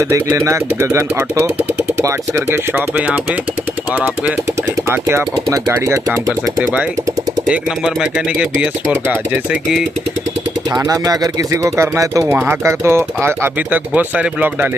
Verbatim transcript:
देख लेना गगन auto parts करके शॉप है यहाँ पे, और आप आके आप अपना गाड़ी का काम कर सकते हैं भाई। एक नंबर मैकेनिक है बी एस फोर का। जैसे कि थाना में अगर किसी को करना है तो वहाँ का तो अभी तक बहुत सारे ब्लॉग डाले